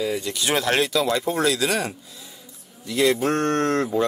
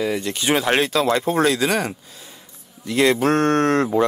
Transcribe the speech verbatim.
이제 기존에 달려있던 와이퍼 블레이드는 이게 물 뭐라